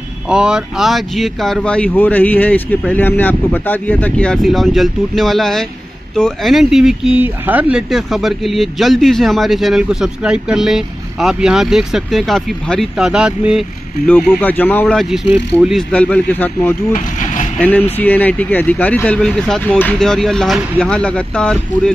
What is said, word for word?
और आज ये कार्रवाई हो रही है। इसके पहले हमने आपको बता दिया था कि आरसी लॉन्च जल्द टूटने वाला है। तो एनएनटीवी की हर लेटेस्ट खबर के लिए जल्दी से हमारे चैनल को सब्सक्राइब कर लें। आप यहाँ देख सकते हैं काफ़ी भारी तादाद में लोगों का जमावड़ा, जिसमें पुलिस दल बल के साथ मौजूद, एनएमसी एनआईटी के अधिकारी दल बल के साथ मौजूद है। और यह यहाँ लगातार पूरे